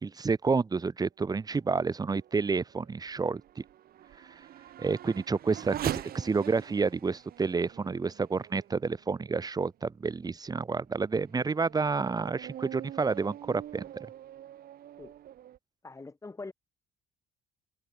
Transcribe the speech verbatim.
il secondo soggetto principale sono i telefoni sciolti. E quindi ho questa xilografia di questo telefono, di questa cornetta telefonica sciolta, bellissima, guarda, la mi è arrivata cinque giorni fa, la devo ancora appendere. Sì. Sono quelle